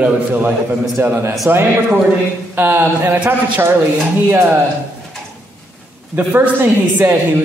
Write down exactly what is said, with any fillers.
I would feel like if I missed out on that. So I am recording, um, and I talked to Charlie, and he, uh, the first thing he said, he